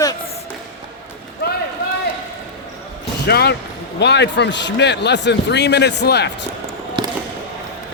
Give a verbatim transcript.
Shot wide from Schmidt, less than three minutes left.